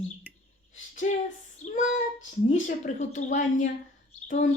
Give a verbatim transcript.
Ще смачніше приготування тонкого